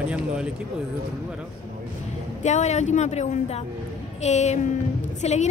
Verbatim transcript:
al equipo desde otro lugar ahora. Te hago la última pregunta. Eh, se le viene